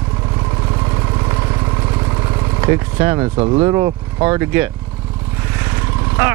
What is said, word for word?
Kickstand is a little hard to get.